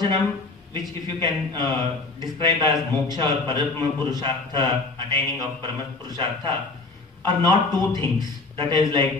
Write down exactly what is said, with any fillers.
which if you can uh, describe as moksha or Parama Purushartha, attaining of Parama Purushartha, are not two things. That is like